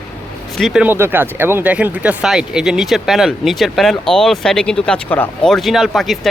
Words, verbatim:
স্লিপের মধ্যে কাজ এবং দেখেন দুইটা সাইড, এই যে নিচের প্যানেল, নিচের প্যানেল অল সাইডে কিন্তু কাজ করা, অরিজিনাল পাকিস্তান